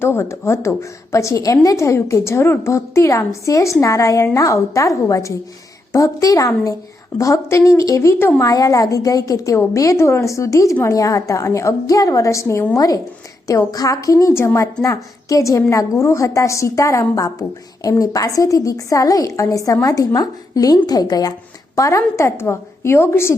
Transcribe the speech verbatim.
હતો. પછી એમને થયું કે જરૂર ભક્તિરામ શેષ નારાયણના અવતાર હોવા જોઈએ. ભક્તિરામને ભક્તની એવી તો માયા લાગી ગઈ કે તેઓ બે ધોરણ સુધી જ ભણ્યા હતા અને અગિયાર વર્ષની ઉંમરે તેઓ ખાખીની જમાતના કે જેમના ગુરુ હતા સીતારામ બાપુ એમની પાસેથી દીક્ષા લઈ અને સમાધિમાં લીન થઈ ગયા. પરમ તત્વ યોગ